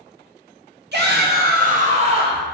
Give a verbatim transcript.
(no speech)